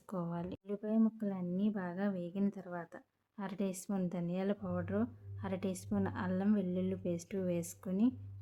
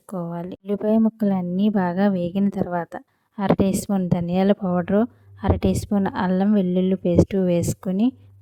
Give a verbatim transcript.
వేసుకోవాలి. ఉల్లిపాయ ముక్కలు అన్నీ బాగా వేగిన తర్వాత అర టీ స్పూన్ ధనియాల పౌడరు, అర టీ స్పూన్ అల్లం వెల్లుల్లి పేస్టు వేసుకుని